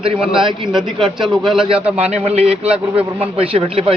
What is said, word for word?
तरी म्हणणं आहे की नदी काठच्या लोकांना जे आता माने म्हणले एक लाख रुपये प्रमाण पैसे भेटले पाहिजे.